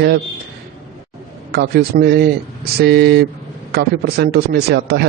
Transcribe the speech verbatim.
है, काफ़ी उसमें से काफ़ी परसेंट उसमें से आता है